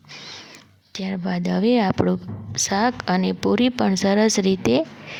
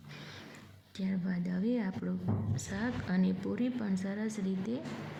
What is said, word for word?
ત્યારબાદ હવે આપણું શાક અને પૂરી પણ સરસ રીતે